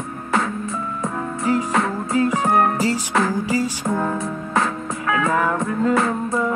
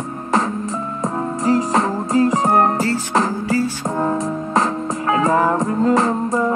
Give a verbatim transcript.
D-school, D-school, D-school, D-school. And I remember